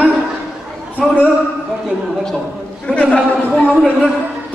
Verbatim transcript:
Sao được? Có chừng hơi cục. Có chừng không không được nữa.